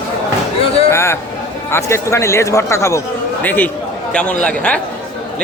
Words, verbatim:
হ্যাঁ আজকে একটুখানি লেজ ভর্তা খাবো, দেখি কেমন লাগে। হ্যাঁ